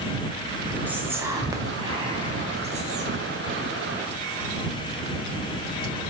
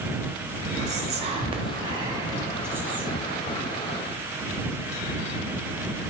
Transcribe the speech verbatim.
Suckers.